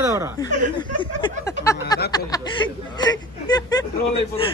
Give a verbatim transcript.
ahora.